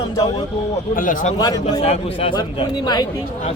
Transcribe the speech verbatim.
સમજાવો. બાપુની માહિતી